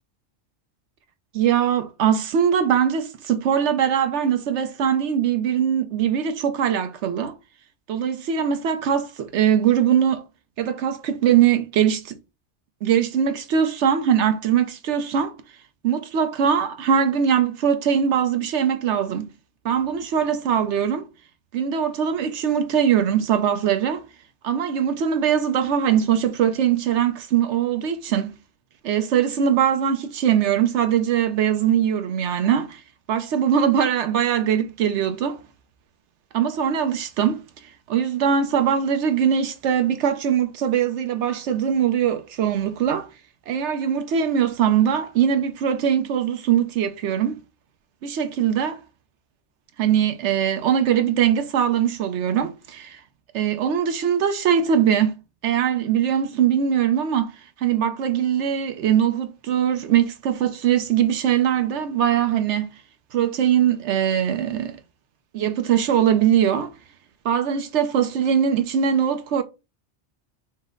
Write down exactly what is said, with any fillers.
Ya aslında bence sporla beraber nasıl beslendiğin birbirinin birbiriyle çok alakalı. Dolayısıyla mesela kas e, grubunu ya da kas kütleni geliştir geliştirmek istiyorsan, hani arttırmak istiyorsan mutlaka her gün yani bir protein bazlı bir şey yemek lazım. Ben bunu şöyle sağlıyorum. Günde ortalama üç yumurta yiyorum sabahları. Ama yumurtanın beyazı daha hani sonuçta protein içeren kısmı o olduğu için e, sarısını bazen hiç yemiyorum. Sadece beyazını yiyorum yani. Başta bu bana bara- bayağı garip geliyordu. Ama sonra alıştım. O yüzden sabahları güne işte birkaç yumurta beyazıyla başladığım oluyor çoğunlukla. Eğer yumurta yemiyorsam da yine bir protein tozlu smoothie yapıyorum. Bir şekilde hani e, ona göre bir denge sağlamış oluyorum. E, onun dışında şey tabii eğer biliyor musun bilmiyorum ama hani baklagilli e, nohuttur, Meksika fasulyesi gibi şeyler de baya hani protein e, yapı taşı olabiliyor. Bazen işte fasulyenin içine nohut koy